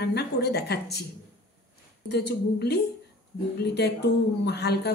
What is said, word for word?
রান্না করে দেখাচ্ছি। এটা হচ্ছে গুগলি। গুগলিটা একটু হালকা